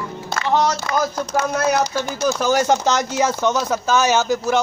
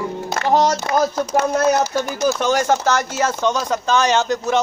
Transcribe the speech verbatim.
बहुत बहुत शुभकामनाएं आप सभी को। सौवें सप्ताह की आज सौवा सप्ताह यहाँ पे पूरा